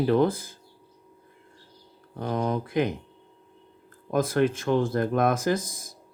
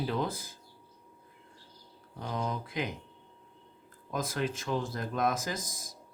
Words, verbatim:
windows. Okay, also it shows the glasses.